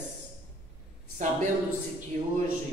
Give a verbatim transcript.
Sabendo-se que hoje